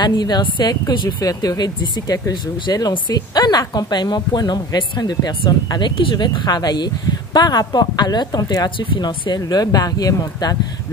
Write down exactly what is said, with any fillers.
Anniversaire que je fêterai d'ici quelques jours, j'ai lancé un accompagnement pour un nombre restreint de personnes avec qui je vais travailler par rapport à leur température financière, leur barrière mentale,